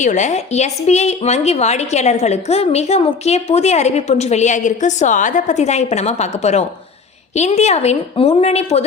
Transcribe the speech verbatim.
SBI வங்கி வாடிக்கையாளர்களுக்கு மிக முக்கிய புதிய அறிவிப்பு ஒன்று வெளியாகிருக்கு. ஸோ அதை பற்றி தான் இப்போ நம்ம பார்க்க போகிறோம். இந்தியாவின் முன்னணி பொது